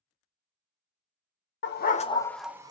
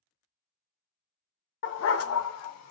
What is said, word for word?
(no speech)